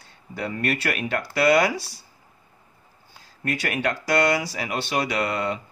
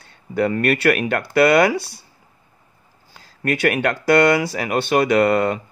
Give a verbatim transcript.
the mutual inductance, mutual inductance, and also the